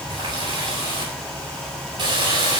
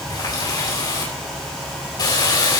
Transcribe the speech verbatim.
(no speech)